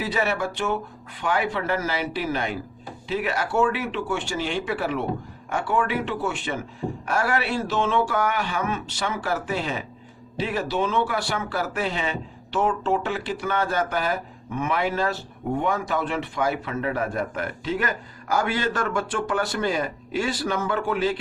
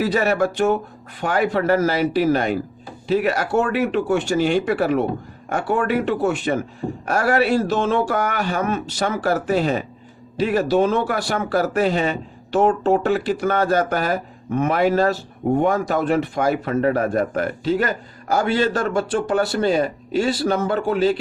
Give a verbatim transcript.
Integer है बच्चों five hundred ninety nine. ठीक है, अकॉर्डिंग टू क्वेश्चन, यहीं पे कर लो, अकॉर्डिंग टू क्वेश्चन अगर इन दोनों का हम सम करते हैं, ठीक है, दोनों का सम करते हैं तो टोटल कितना आ जाता है, minus one thousand five hundred आ जाता है। ठीक है, अब ये इधर बच्चों प्लस में है, इस नंबर को लेके